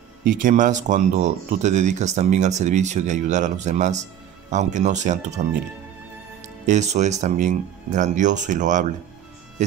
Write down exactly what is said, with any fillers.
¿Y qué más cuando tú te dedicas también al servicio de ayudar a los demás, aunque no sean tu familia? Eso es también grandioso y loable.